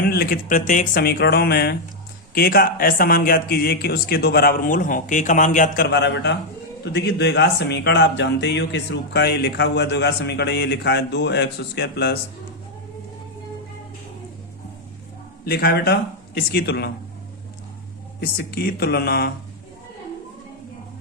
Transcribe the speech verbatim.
निम्नलिखित प्रत्येक समीकरणों में के का ऐसा मान ज्ञात कीजिए कि उसके दो बराबर मूल हों। के का मान ज्ञात करवा रहा है बेटा। तो देखिए द्विघात समीकरण आप जानते ही हो किस रूप का ये लिखा हुआ है। द्विघात समीकरण ये लिखा है दो एक्स स्क्वायर प्लस लिखा है बेटा इसकी तुलना इसकी तुलना